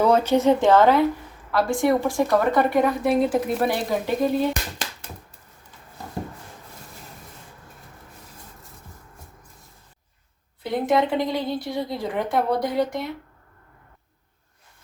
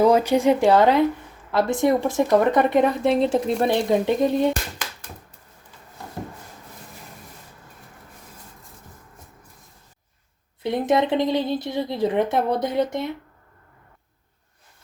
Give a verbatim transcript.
वो अच्छे से तैयार है। अब इसे ऊपर से कवर करके रख देंगे तकरीबन एक घंटे के लिए। फिलिंग तैयार करने के लिए जिन चीज़ों की ज़रूरत है वो देख लेते हैं।